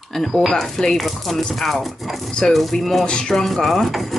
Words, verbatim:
and all that flavor comes out, so it'll be more stronger